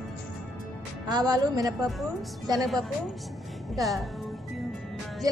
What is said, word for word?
ఆవాలు, మినపప్పు, శనగపప్పు, ఇంకా